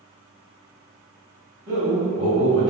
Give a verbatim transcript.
Hello, what what what